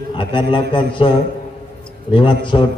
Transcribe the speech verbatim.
akan melakukan lewat